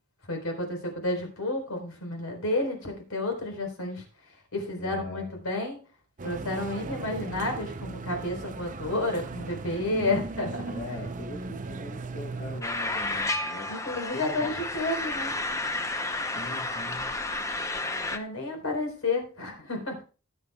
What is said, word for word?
Foi o que aconteceu com o Deadpool, como o filme é dele, tinha que ter outras versões e fizeram é. muito bem. Trouxeram inimagináveis como Cabeça Voadora, como P P E. É, inclusive atores de peso, né? Não vai nem aparecer.